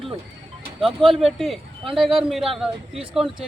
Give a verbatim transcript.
డబ్బులు పెట్టి కొండయ్య గారు మీరు తీసుకోండి